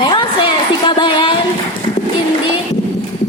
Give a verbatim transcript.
Ayose, si Kabayan, Indi,